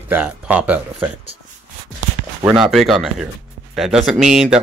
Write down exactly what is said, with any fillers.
that pop-out effect. We're not big on that here. That doesn't mean that